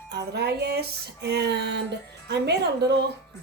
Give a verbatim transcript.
adrayes, and I made a little